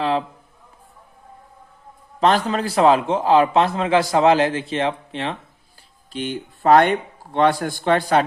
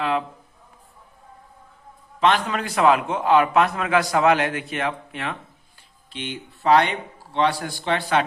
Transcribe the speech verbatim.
पांच नंबर के सवाल को, और पांच नंबर का सवाल है, देखिए आप यहाँ कि फाइव कॉस स्क्वायर साठ